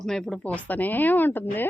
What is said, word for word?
ఇప్పుడు పూస్తూనే ఉంటుంది.